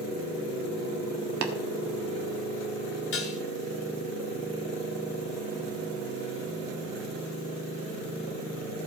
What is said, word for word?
(no speech)